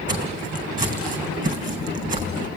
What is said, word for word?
(no speech)